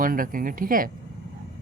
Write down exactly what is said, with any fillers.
ध्यान रखेंगे, ठीक है।